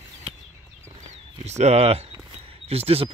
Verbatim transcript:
Just, uh, just disappointed.